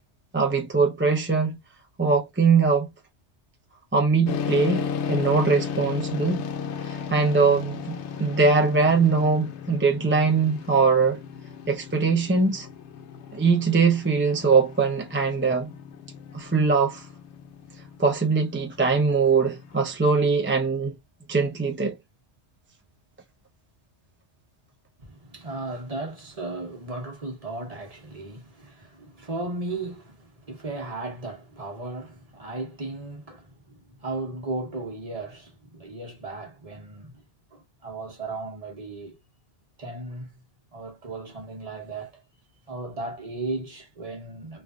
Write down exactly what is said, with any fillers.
uh, without pressure, walking up a mid play and not responsible, and uh, there were no deadline or expectations. Each day feels open and uh, full of possibility. Time moved uh, slowly and gently there. Uh, that's a wonderful thought, actually. For me, if I had that power, I think I would go to years, years back when I was around maybe ten or twelve, something like that. Or that age when